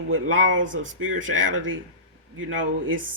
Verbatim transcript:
with laws of spirituality, you know, it's